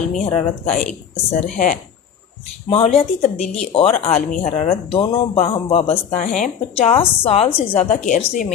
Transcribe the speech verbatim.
आलमी हरारत का एक असर है। माहौलियाती तब्दीली और आलमी हरारत दोनों बाहम वाबस्ता हैं। पचास साल से ज़्यादा के अरसे में